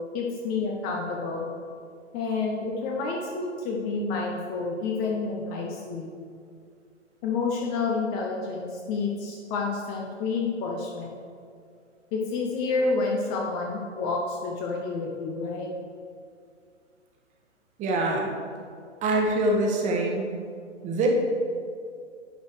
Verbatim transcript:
keeps me accountable, and it reminds me to be mindful even when I sleep. Emotional intelligence needs constant reinforcement. It's easier when someone walks the journey with you, right? Yeah, I feel the same. This